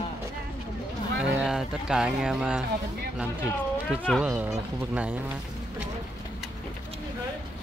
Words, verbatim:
Đây, tất cả anh em làm thịt cư trú ở khu vực này nhé.